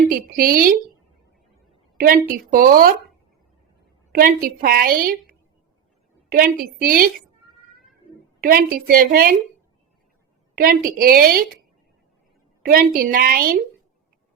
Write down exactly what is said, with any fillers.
twenty-three, twenty-four, twenty-five, twenty-six, twenty-seven, twenty-eight, twenty-nine,